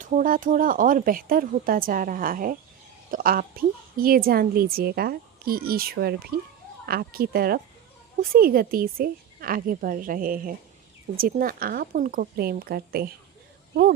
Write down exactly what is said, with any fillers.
थोड़ा थोड़ा और बेहतर होता जा रहा है, तो आप भी ये जान लीजिएगा कि ईश्वर भी आपकी तरफ उसी गति से आगे बढ़ रहे हैं। जितना आप उनको प्रेम करते हैं वो